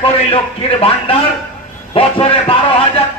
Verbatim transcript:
করে লক্ষ্মীর ভান্ডার বছরে বারো হাজার